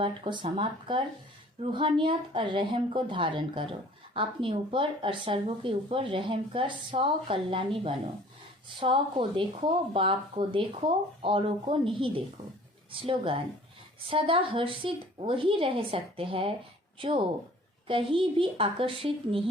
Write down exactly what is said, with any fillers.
पाठ को समाप्त कर रूहानियत और रहम को धारण करो। अपने ऊपर और सर्वों के ऊपर रहम कर सौ कल्याणी बनो। सौ को देखो, बाप को देखो, औरों को नहीं देखो। स्लोगन: सदा हर्षित वही रह सकते हैं जो कहीं भी आकर्षित नहीं